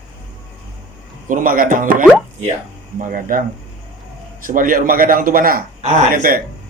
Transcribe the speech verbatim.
Ke rumah gadang tuh kan? Iya. Rumah gadang. Coba lihat rumah gadang tuh mana? Ah, Kete.